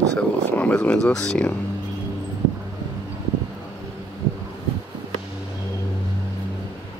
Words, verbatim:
Essa eu vou filmar mais ou menos assim, ó.